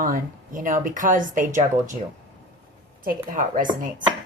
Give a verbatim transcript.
on, you know, because they juggled you. Take it how it resonates.